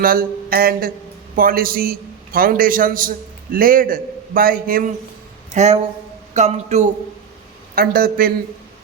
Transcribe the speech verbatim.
and policy foundations laid by him have come to underpin